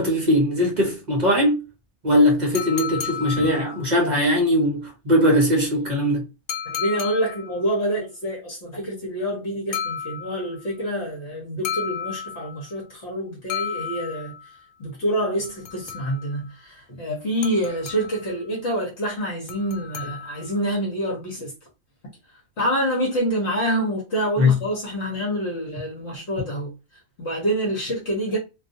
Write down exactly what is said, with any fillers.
فين؟ نزلت في مطاعم ولا اكتفيت ان انت تشوف مشاريع مشابهة يعني وبيبر ريسيرش والكلام ده؟ خليني اقول لك الموضوع بدأ ازاي اصلا. فكره الاي ار بي دي جت من فين؟ هو الفكره الدكتور المشرف على مشروع التخرج بتاعي هي دكتوره رئيسه القسم عندنا. آه، في شركه كلمتها وقالت لها احنا عايزين آه، عايزين نعمل اي ار بي سيستم. فعملنا ميتنج معاهم وبتاع، وقلنا خلاص احنا هنعمل ال- المشروع ده اهو. وبعدين الشركه دي جت